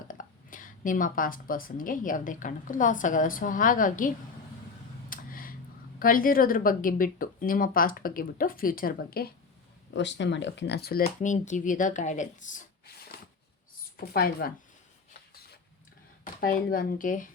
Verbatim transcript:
ಆಗಲ್ಲ, ನಿಮ್ಮ ಪಾಸ್ಟ್ ಪರ್ಸನ್ಗೆ ಯಾವುದೇ ಕಾರಣಕ್ಕೂ ಲಾಸ್ ಆಗಲ್ಲ. ಸೊ ಹಾಗಾಗಿ ಕಳೆದಿರೋದ್ರ ಬಗ್ಗೆ ಬಿಟ್ಟು, ನಿಮ್ಮ ಪಾಸ್ಟ್ ಬಗ್ಗೆ ಬಿಟ್ಟು ಫ್ಯೂಚರ್ ಬಗ್ಗೆ ಯೋಚನೆ ಮಾಡಿ, ಓಕೆನಾ. So let me give you the guidance. ಪೈಲ್ one ಪೈಲ್ ಒನ್ಗೆ